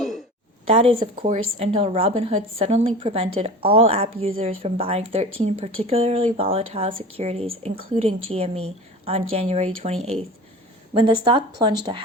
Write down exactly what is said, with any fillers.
That is, of course, until Robinhood suddenly prevented all app users from buying thirteen particularly volatile securities, including G M E, on January twenty-eighth. When the stock plunged to